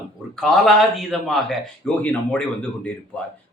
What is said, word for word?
ஒரு காலாதீதமாக யோகி நம்மோட வந்து கொண்டிருப்பார்.